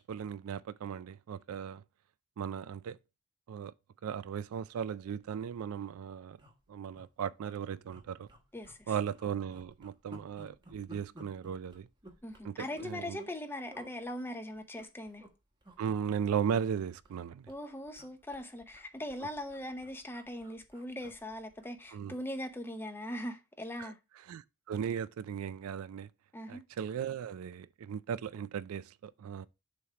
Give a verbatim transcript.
మర్చిపోలేని జ్ఞాపకం అండి. ఒక మన అంటే ఆహ్, ఒక అరవై సంవత్సరాల జీవితాన్ని మనం ఆహ్, మన పార్ట్నర్ ఎవరైతే ఉంటారో యెస్. యెస్. వాళ్ళతోని మొత్తం ఆహ్, ఇది జేసుకునే రోజది. హుహు. అంటే అరేంజ్ ఆహ్, మ్యారేజా? పెళ్లి మ్యారే అదే లవ్ మ్యారేజా మీరు చేసుకుంది? హ్మ్. నేను లవ్ మ్యారేజే చేసుకున్నానండి. ఓహో! సూపర్ అసలు. అంటే ఎలా లవ్ అనేది స్టార్ట్ అయింది? స్కూల్ డేసా? లేకపోతే హ్మ్. తూనీగా తూనీగానా? ఎలా? తునిగా తునిగా ఏం గాదండి. ఆహా! యాక్చువల్‌గా అది ఇంటర్‌లో ఇంటర్ డేస్‌లో. ఆ!